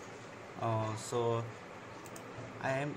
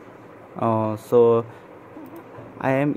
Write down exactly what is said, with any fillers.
Uh, so I am